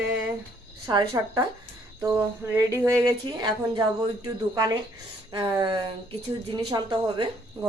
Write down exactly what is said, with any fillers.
সাড়ে সাতটা। তো রেডি হয়ে গেছি, এখন যাব একটু দোকানে, কিছু জিনিস আনতে হবে